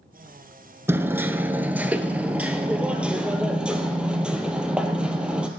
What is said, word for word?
Good morning, everybody.